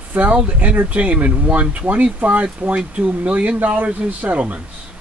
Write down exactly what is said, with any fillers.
Feld Entertainment won twenty-five point two million dollars in settlements.